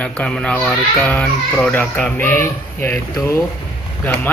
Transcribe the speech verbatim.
Akan menawarkan produk kami yaitu gamma